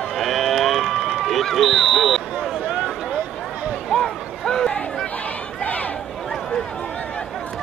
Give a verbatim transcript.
And it is good.